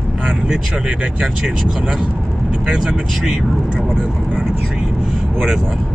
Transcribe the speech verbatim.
and literally they can change color. Depends on the tree root or whatever, or the tree or whatever.